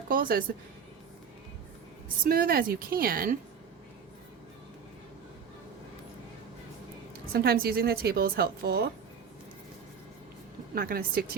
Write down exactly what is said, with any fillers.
as smooth as you can. Sometimes using the table is helpful. I'm not going to stick to